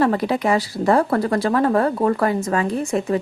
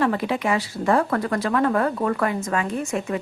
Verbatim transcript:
நம்மக்கிட்ட கேஷ் இருந்தால் கொஞ்சம் கொஞ்சமாக நம்ம கோல்ட் காயின்ஸ் வாங்கி சேர்த்து வச்சு